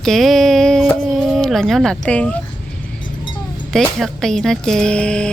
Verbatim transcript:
chế là nhớ là tê tê thật kỳ nó chế